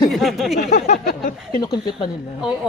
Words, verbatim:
Kinukumpute pa nila. Oo.